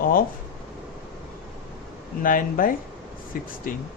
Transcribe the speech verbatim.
of nine by sixteen.